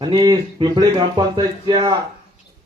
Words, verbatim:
आणि पिंपळे ग्रामपंचायतच्या